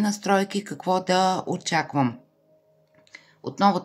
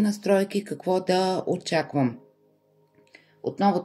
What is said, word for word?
настройки, какво да очаквам. Отново